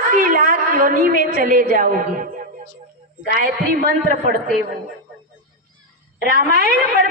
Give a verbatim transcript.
की लाख योनि में चले जाओगे। गायत्री मंत्र पढ़ते हो, रामायण पढ़ते